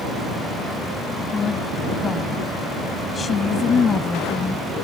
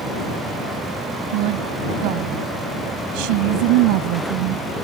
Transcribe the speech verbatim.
Cheese in another thing.